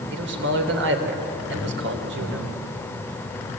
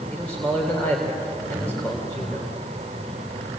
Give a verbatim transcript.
He was smaller than either, and was called Juno.